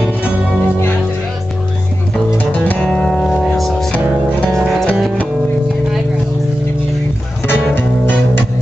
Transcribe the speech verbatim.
(no speech)